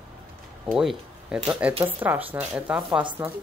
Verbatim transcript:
Ой, это, это страшно, это опасно.